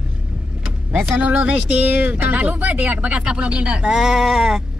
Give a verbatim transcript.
Vezi să nu lovești tancul. Dar nu văd, ea, că băgați capul în oglindă.